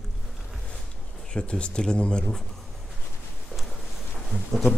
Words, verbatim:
Że tu jest tyle numerów. No to